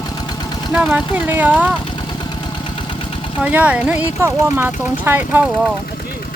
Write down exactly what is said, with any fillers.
那么去了哦，好呀，那一个我嘛总菜头哦。